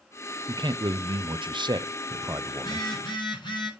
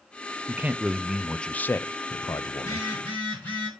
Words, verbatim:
You can't really mean what you say, replied the woman.